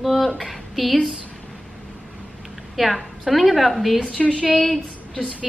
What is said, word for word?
Look, these, yeah, something about these two shades just feel